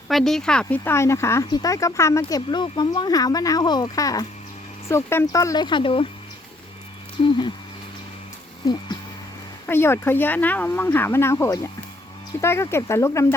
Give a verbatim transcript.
สวัสดีค่ะพี่ต้อยนะคะพี่ต้อยก็พามาเก็บลูกมะม่วงหาวมะนาวโหค่ะสุกเต็มต้นเลยค่ะดูนี่ค่ะนี่ประโยชน์เขาเยอะนะมะม่วงหาวมะนาวโหเนี่ยพี่ต้อยก็เก็บแต่ลูกดำ